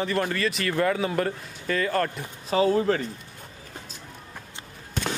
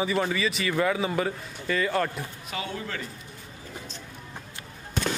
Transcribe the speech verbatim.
ਦੀ ਵੰਡ ਰਹੀ ਹੈ। ਚੀਪ ਵੈੜ ਨੰਬਰ ਇਹ ਅੱਠ ਸੌ ਵੀ ਬੜੀ